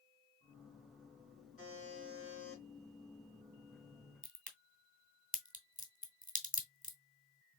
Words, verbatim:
(no speech)